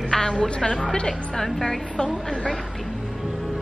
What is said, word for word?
and watermelon pudding, so I'm very full and very happy.